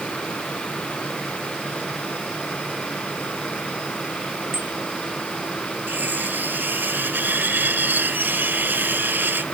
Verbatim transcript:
(no speech)